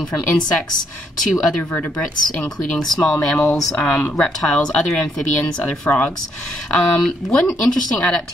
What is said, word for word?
from insects to other vertebrates, including small mammals, um, reptiles, other amphibians, other frogs. Um, one interesting adaptation